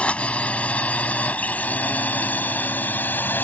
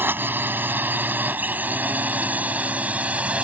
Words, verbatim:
(no speech)